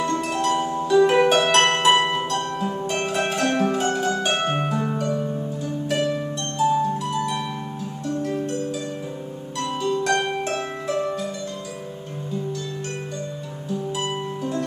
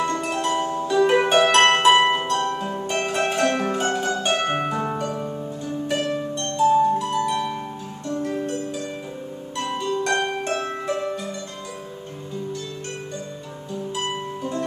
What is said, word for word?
(no speech)